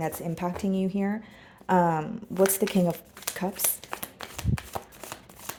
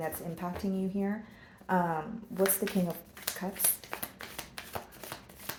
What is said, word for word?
that's impacting you here. Um, what's the King of Cups?